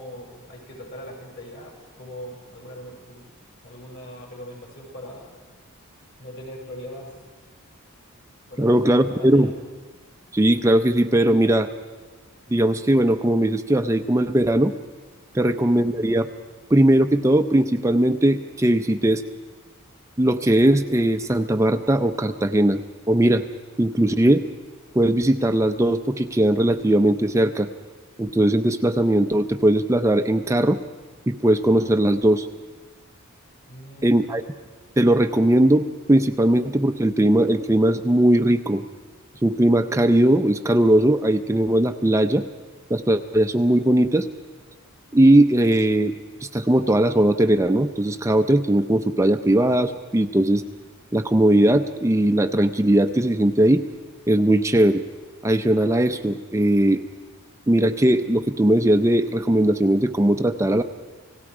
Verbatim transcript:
hay que tratar a la gente allá, como alguna, alguna recomendación para no tener problemas. Claro, claro, Pedro. Sí, claro que sí, Pedro. Mira, digamos que, bueno, como me dices que vas a ir como el verano, te recomendaría primero que todo, principalmente, que visites lo que es eh, Santa Marta o Cartagena. O mira, inclusive puedes visitar las dos porque quedan relativamente cerca. Entonces en desplazamiento te puedes desplazar en carro y puedes conocer las dos. En, te lo recomiendo principalmente porque el clima, el clima es muy rico. Es un clima cálido, es caluroso. Ahí tenemos la playa. Las playas son muy bonitas. Y eh, está como toda la zona hotelera, ¿no? Entonces cada hotel tiene como su playa privada y entonces la comodidad y la tranquilidad que se siente ahí es muy chévere. Adicional a eso, eh, mira que lo que tú me decías de recomendaciones de cómo tratar a la